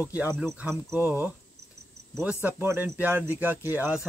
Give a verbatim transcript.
कि आप लोग हमको बहुत सपोर्ट एंड प्यार दिखा के आज